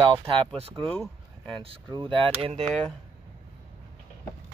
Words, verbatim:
Self type of screw and screw that in there.